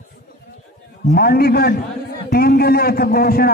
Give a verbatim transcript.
मांडीगड team के लिए एक घोषणा।